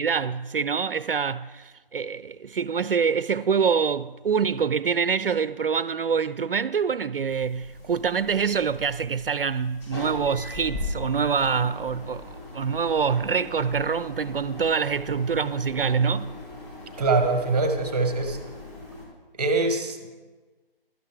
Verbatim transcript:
Sí, ¿no? Esa, eh, sí, como ese, ese juego único que tienen ellos de ir probando nuevos instrumentos y bueno, que justamente es eso lo que hace que salgan nuevos hits o, nueva, o, o, o nuevos récords que rompen con todas las estructuras musicales, ¿no? Claro, al final es eso, es, es, es